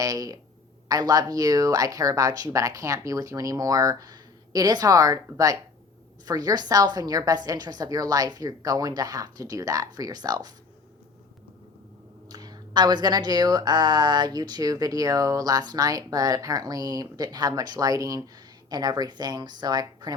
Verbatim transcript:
I love you, I care about you, but I can't be with you anymore. It is hard, but for yourself and your best interest of your life, you're going to have to do that for yourself. I was going to do a YouTube video last night, but apparently didn't have much lighting and everything, so I pretty